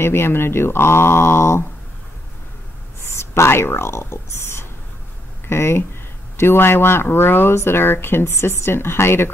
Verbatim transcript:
Maybe I'm going to do all spirals. Okay. Do I want rows that are consistent height across